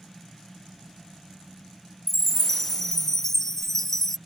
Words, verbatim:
(no speech)